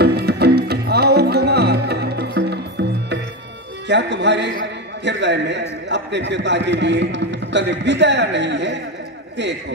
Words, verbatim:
आओ कुमार, क्या तुम्हारे हृदय में अपने पिता के लिए कभी विदाया नहीं है? देखो